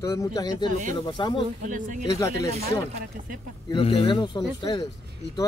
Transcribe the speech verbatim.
Entonces mucha gente lo que nos basamos es la televisión. Y lo que vemos son ustedes. Y